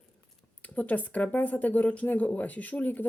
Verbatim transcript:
Podczas skrabansa tegorocznego u Asi Szulik